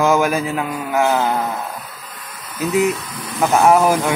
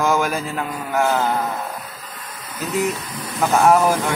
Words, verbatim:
Mawawalan nyo ng uh, hindi makaahon or